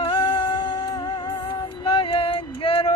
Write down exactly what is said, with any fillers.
(no speech)